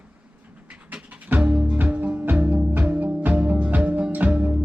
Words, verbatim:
(no speech)